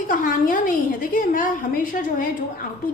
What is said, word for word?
कहानियां नहीं है। देखिए मैं हमेशा जो है जो टू